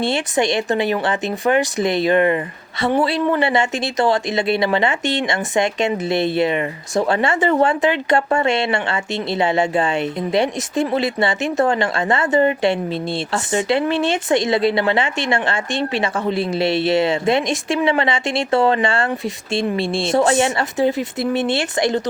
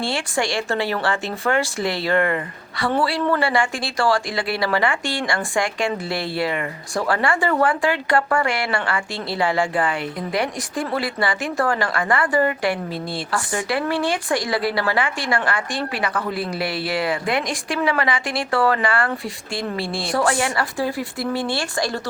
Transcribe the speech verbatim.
Next ay ito na yung ating first layer. Hanguin muna natin ito at ilagay naman natin ang second layer. So another one third cup pa rin ang ating ilalagay. And then steam ulit natin to ng another ten minutes. After ten minutes ay ilagay naman natin ang ating pinakahuling layer. Then steam naman natin ito ng fifteen minutes. So ayan, after fifteen minutes ay luto